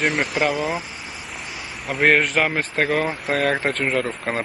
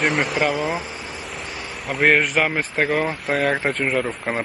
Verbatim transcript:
Idziemy w prawo, a wyjeżdżamy z tego, tak jak ta ciężarówka na